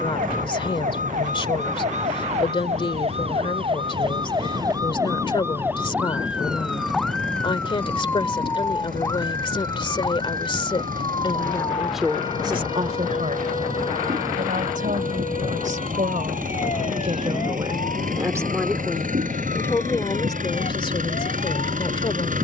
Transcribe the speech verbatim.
rock in his hands between his shoulders, but Dundee, from behind the portieres, was not troubling to smile for the moment. "I can't express it any other way except to say I was sick and now enjoy. This is awfully hard for me, but I'll tell you once for all and get it over with." In an absent-minded way he told me I must go to the servants' at home without troubling them.